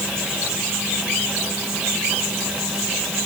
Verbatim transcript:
(no speech)